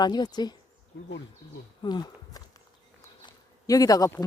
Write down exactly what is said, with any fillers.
아니겠지? 꿀벌이 꿀벌. 응. 여기다가 봄